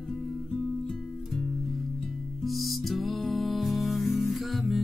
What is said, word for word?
Storm coming.